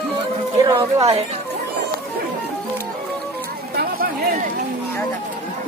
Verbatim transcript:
Kiro, di ba?